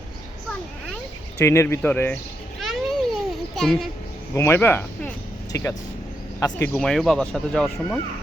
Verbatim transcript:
ট্রেনের ভিতরে তুমি ঘুমাইবা? ঠিক আছে, আজকে ঘুমাইও বাবার সাথে যাওয়ার সময়।